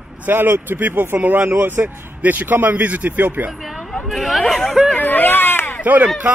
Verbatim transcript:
Say hello to people from around the world. Say they should come and visit Ethiopia. Yeah. Tell them come.